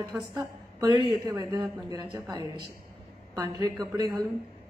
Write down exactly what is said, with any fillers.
आठ वाजता परळी येथे वैद्यनाथ मंदिराच्या पायऱ्याशी पांढरे कपडे घालून